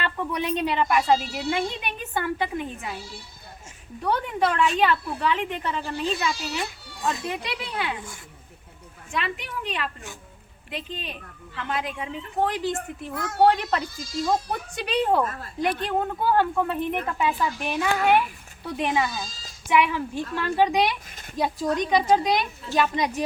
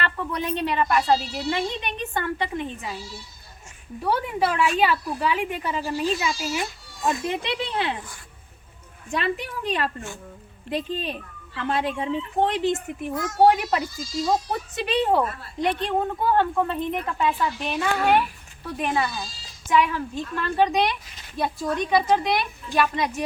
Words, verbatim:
आपको बोलेंगे मेरा पैसा दीजिए, नहीं देंगी, शाम तक नहीं जाएंगे। दो दिन दौड़ाइए, आपको गाली देकर अगर नहीं जाते हैं, और देते भी हैं, जानती होंगी आप लोग। देखिए हमारे घर में कोई भी स्थिति हो, कोई भी परिस्थिति हो, कुछ भी हो, लेकिन उनको हमको महीने का पैसा देना है तो देना है, चाहे हम भीख मांग कर दें या चोरी कर कर दें या अपना